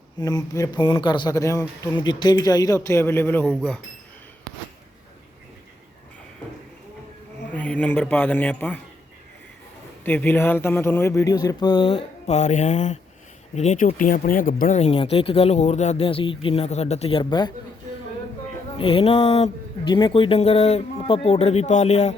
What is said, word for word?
ਫਿਰ ਫ਼ੋਨ ਕਰ ਸਕਦੇ ਹਾਂ, ਤੁਹਾਨੂੰ ਜਿੱਥੇ ਵੀ ਚਾਹੀਦਾ ਉੱਥੇ ਅਵੇਲੇਬਲ ਹੋਊਗਾ। ਨੰਬਰ ਪਾ ਦਿੰਦੇ ਆਪਾਂ। ਅਤੇ ਫਿਲਹਾਲ ਤਾਂ ਮੈਂ ਤੁਹਾਨੂੰ ਇਹ ਵੀਡੀਓ ਸਿਰਫ ਪਾ ਰਿਹਾ ਹਾਂ ਜਿਹੜੀਆਂ ਝੋਟੀਆਂ ਆਪਣੀਆਂ ਗੱਭਣ ਰਹੀਆਂ। ਅਤੇ ਇੱਕ ਗੱਲ ਹੋਰ ਦੱਸਦੇ ਹਾਂ ਅਸੀਂ, ਜਿੰਨਾ ਕੁ ਸਾਡਾ ਤਜਰਬਾ ਹੈ, ਇਹ ਨਾ ਜਿਵੇਂ ਕੋਈ ਡੰਗਰ ਆਪਾਂ ਪਾਊਡਰ ਵੀ ਪਾ ਲਿਆ